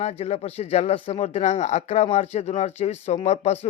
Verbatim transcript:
जिल्हा परिषद जालना समोर दिनांक अकरा मार्च दोन हजार चोवीस सोमवारपासून